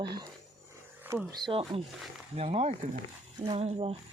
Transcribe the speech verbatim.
โอ้สองอย่างน้อยถึงน้อยบ่